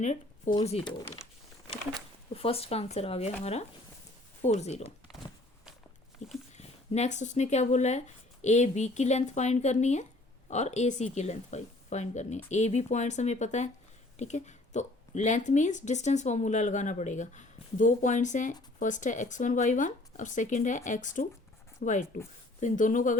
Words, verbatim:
Unit four zero होगी, ठीक है। तो फर्स्ट का आंसर आ गया हमारा फोर ज़ीरो, ठीक है। नेक्स्ट उसने क्या बोला है, ए बी की लेंथ फाइंड करनी है और ए सी की लेंथ फाइंड करनी है। ए बी पॉइंट्स हमें पता है, ठीक है। तो लेंथ मीन्स डिस्टेंस फॉर्मूला लगाना पड़ेगा। दो पॉइंट्स हैं, फर्स्ट है एक्स वन वाई वन और सेकेंड है एक्स टू वाई टू। तो इन दोनों का